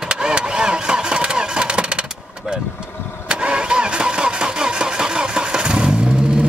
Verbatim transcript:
Bene.